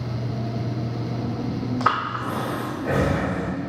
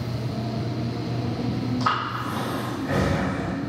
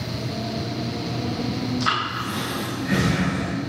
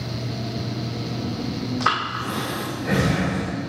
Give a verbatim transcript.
(no speech)